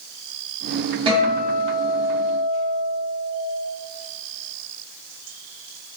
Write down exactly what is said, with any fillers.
(no speech)